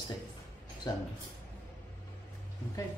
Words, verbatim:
safe. So, okay.